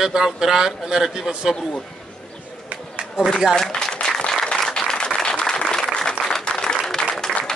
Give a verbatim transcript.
Para alterar a narrativa sobre o outro. Obrigada.